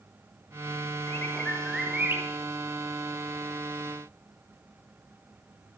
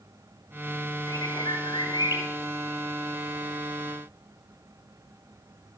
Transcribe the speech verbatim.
(no speech)